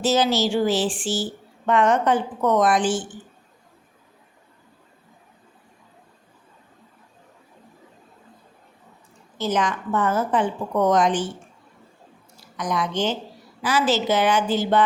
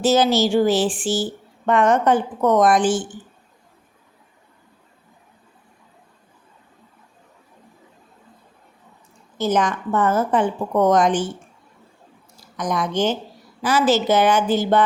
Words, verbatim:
కొద్దిగా నీరు వేసి బాగా కలుపుకోవాలి. ఇలా బాగా కలుపుకోవాలి. అలాగే నా దగ్గర దిల్బా